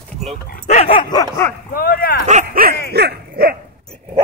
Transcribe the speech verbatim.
Gloria!